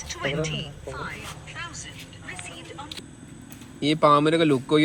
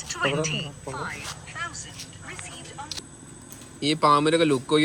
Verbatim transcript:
ഈ പാമ്പിനൊക്കെ ലുക്ക്